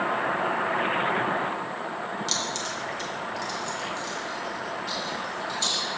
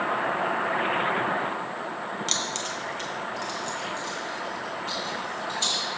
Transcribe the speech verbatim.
(no speech)